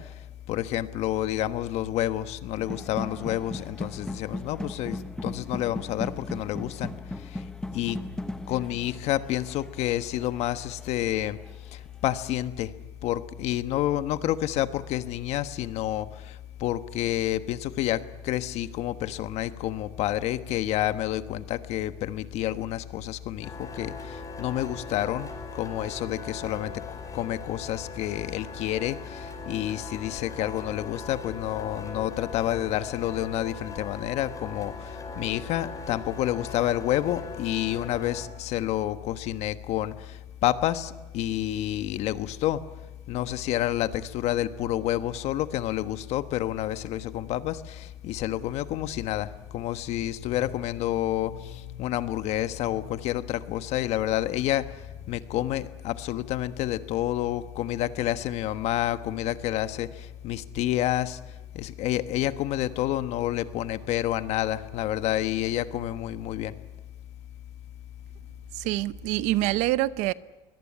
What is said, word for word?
Por ejemplo, digamos los huevos, no le gustaban los huevos, entonces decíamos, no, pues entonces no le vamos a dar porque no le gustan. Y con mi hija pienso que he sido más este, paciente, por, y no, no creo que sea porque es niña, sino porque pienso que ya crecí como persona y como padre, que ya me doy cuenta que permití algunas cosas con mi hijo que no me gustaron, como eso de que solamente come cosas que él quiere, y si dice que algo no le gusta, pues no, no trataba de dárselo de una diferente manera. Como mi hija tampoco le gustaba el huevo, y una vez se lo cociné con papas y le gustó. No sé si era la textura del puro huevo solo que no le gustó, pero una vez se lo hizo con papas y se lo comió como si nada, como si estuviera comiendo una hamburguesa o cualquier otra cosa. Y la verdad, ella me come absolutamente de todo, comida que le hace mi mamá, comida que le hace mis tías, es, ella, ella come de todo, no le pone pero a nada, la verdad, y ella come muy muy bien. Sí, y, y me alegro que